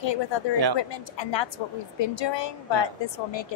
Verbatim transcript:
communicate with other yeah. equipment, and that's what we've been doing, but yeah. this will make it